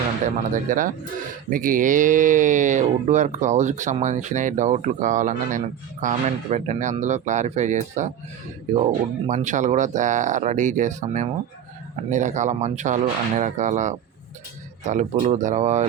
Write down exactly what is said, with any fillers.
అంటే మన దగ్గర మీకు ఏ వుడ్ వర్క్ హౌస్కి సంబంధించిన డౌట్లు కావాలన్నా నేను కామెంట్ పెట్టండి, అందులో క్లారిఫై చేస్తా. ఇగో వుడ్ మంచాలు కూడా తయారు రెడీ చేస్తాం మేము. అన్ని రకాల మంచాలు, అన్ని రకాల తలుపులు, దర్వాజాలు